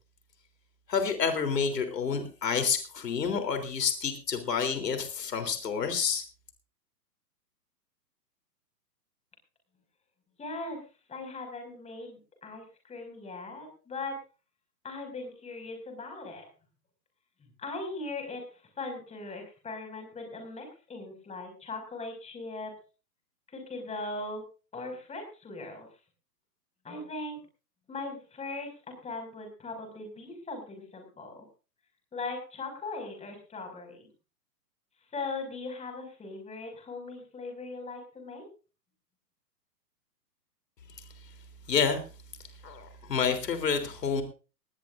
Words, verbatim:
Have you ever made your own ice cream or do you stick to buying it from stores? Yes, I haven't made ice cream yet, but I've been curious about it. I hear it's fun to experiment with a mix-ins like chocolate chips, cookie dough, or fruit swirls. I think my first attempt would probably be something simple, like chocolate or strawberry. So, do you have a favorite homemade flavor you like to make? Yeah, my favorite home